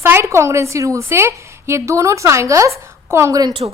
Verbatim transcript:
side congruency rule से ये दोनों ट्राइंगल्स कॉन्ग्रुएंट हो